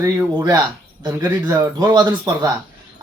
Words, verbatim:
ओव्या, धनगरी ढोल वादन स्पर्धा